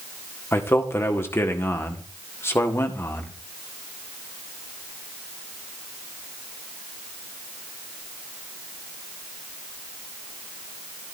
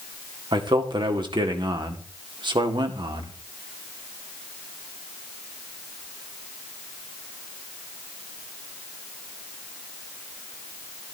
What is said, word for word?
I felt that I was getting on, so I went on.